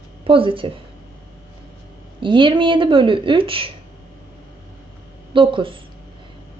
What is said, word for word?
pozitif. yirmi yedi bölü üç dokuz.